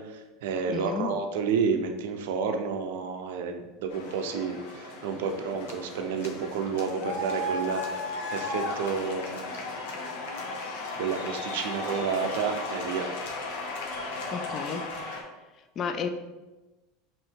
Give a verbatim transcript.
ehm, lo Mh-mh. arrotoli, metti in forno e dopo un po' si dopo un po' è pronto, spennelli un po' con l'uovo per dare quell'effetto della crosticina colorata e via. Okay. Ma e